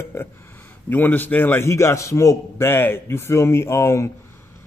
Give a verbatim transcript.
You understand? Like, he got smoked bad. You feel me? Um,